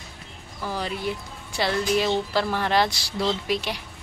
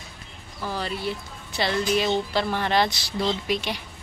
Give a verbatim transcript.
और ये चल दिए ऊपर महाराज दूध पी के।